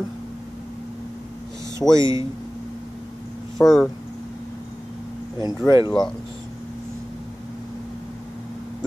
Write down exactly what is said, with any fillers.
suede, fur, and dreadlocks.